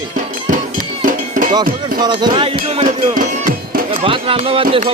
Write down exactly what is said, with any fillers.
দর্শকের সরাসরি ভাত রান্না বাদ দিয়ে